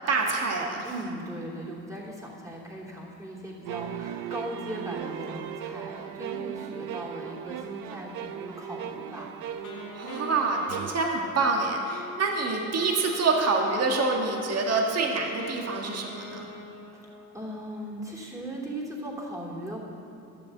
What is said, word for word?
大菜了。嗯，对对，就不再是小菜，开始尝试一些比较高阶版的那种菜。我觉得又学到了一个新菜品，就是烤鱼吧。哇，听起来很棒耶！那你第一次做烤鱼的时候，你觉得最难的地方是什么呢？嗯，其实第一次做烤鱼的